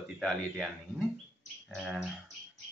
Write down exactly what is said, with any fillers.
ඉතාලියට යන්න ඉන්නේ.